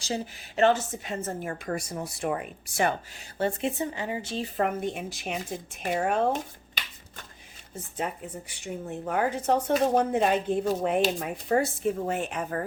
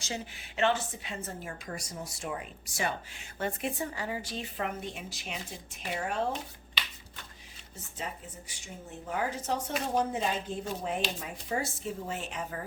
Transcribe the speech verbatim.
It all just depends on your personal story. So let's get some energy from the Enchanted Tarot. This deck is extremely large. It's also the one that I gave away in my first giveaway ever.